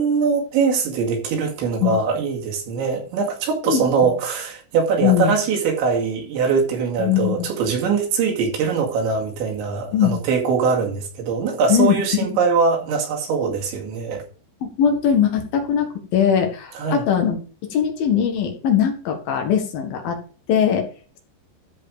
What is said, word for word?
のペースでできるっていうのうん、がいいですね。なんかちょっとその、やっぱりうん、新しい世界やるっていう風になると、うん、ちょっと自分でついていけるのかなみたいな、あの、うん、抵抗があるんですけど、なんかそういううん。心配はなさそうですよね。本当に全くなくて、はい。あとあの、一日に、まあ、何個かレッスンがあって、